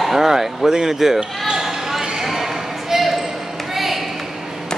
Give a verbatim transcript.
Alright, what are they going to do?